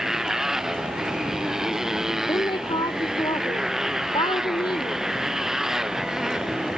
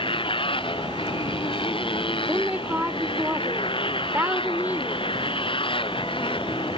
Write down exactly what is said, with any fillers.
Then they cried before them, Follow the music.